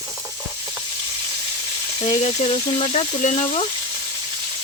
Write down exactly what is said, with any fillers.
হয়ে গেছে রসুন বাটা, তুলে নেব।